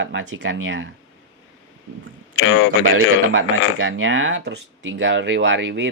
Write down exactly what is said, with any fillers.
majikannya. Oh, kembali begitu. ke tempat majikannya, terus tinggal riwa-riwi